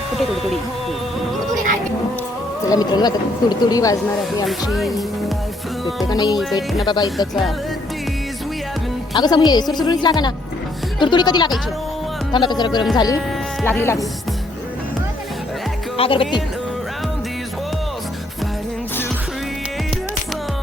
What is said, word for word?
कुठे थोडी थोडी चला मित्रांनो, आता थोडी थोडी वाजणार आहे आमची. भेटते का नाही भेट ना बाबा एकदाचा. अगं समू हे सुरसुरीच लागा ना. तुडतुडी कधी लागायची? थांबा आता जरा गरम झाली. लागली लागली अगरबत्ती.